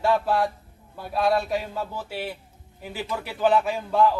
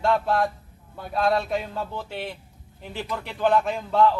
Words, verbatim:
Dapat mag-aral kayong mabuti, hindi porket wala kayong baon.